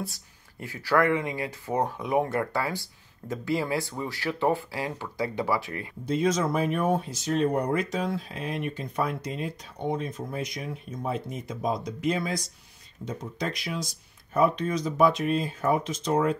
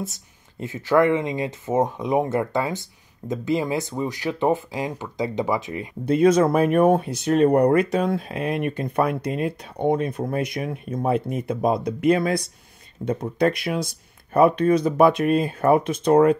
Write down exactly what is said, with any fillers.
If you try running it for longer times, the B M S will shut off and protect the battery. The user manual is really well written, and you can find in it all the information you might need about the B M S, the protections, how to use the battery, how to store it,